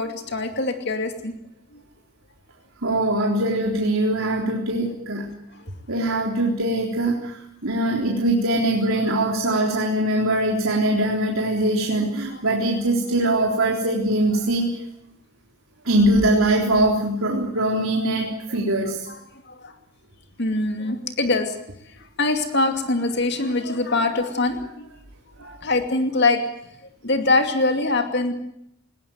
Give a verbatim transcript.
about historical accuracy. Oh, absolutely. You have to take. Uh, we have to take uh, uh, it with a grain of salt and remember it's an dramatization, but it still offers a glimpse into the life of pro- prominent figures. Mm, it does. And it sparks conversation, which is a part of fun. I think like did that really happen?